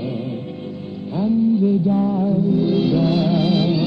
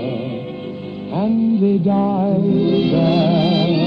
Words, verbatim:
And they died there.